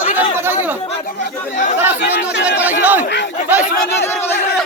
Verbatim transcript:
কথা ছিল